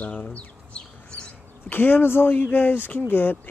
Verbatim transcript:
Uh, the cam is all you guys can get.